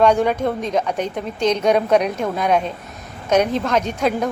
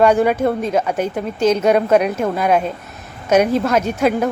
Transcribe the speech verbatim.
बाजूला ठेवून दिलं. आता इथं मी तेल गरम करायला ठेवणार आहे, कारण ही भाजी थंड